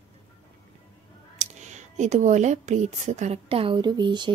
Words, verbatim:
ഇതുപോലെ pleats correct ആ ഒരു വി ഷേപ്പ്